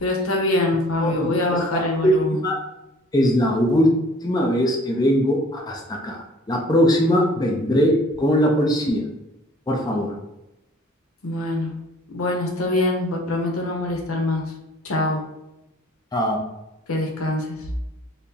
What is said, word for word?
Pero está bien, Fabio, voy a bajar Esta el volumen. última es la última vez que vengo hasta acá. La próxima vendré con la policía. Por favor. Bueno, bueno, está bien, pues prometo no molestar más. Chao, Ah. que descanses.